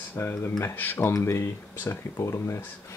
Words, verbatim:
uh, the mesh on the circuit board on this.